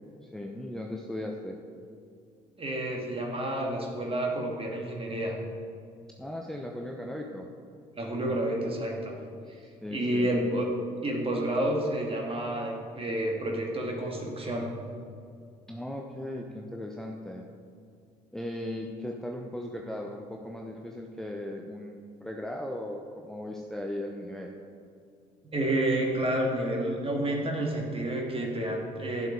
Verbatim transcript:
Sí, ¿y dónde estudiaste? Eh, se llama la Escuela Colombiana de Ingeniería, Ah, sí, en la Julio Garavito. la Julio Gravete, exacto. Sí, Y sí. el, po- y el posgrado se llama eh, Proyectos de Construcción. Ok, qué interesante. ¿Y qué tal un posgrado? ¿Un poco más difícil que un pregrado? ¿Cómo viste ahí el nivel? Eh, claro, el nivel aumenta en el sentido de que te dan eh,